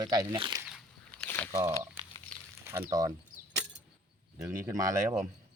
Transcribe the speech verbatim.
ใกล้ๆที่นี้แล้วก็ขั้นตอนดึงนี้ขึ้นมาเลยครับผม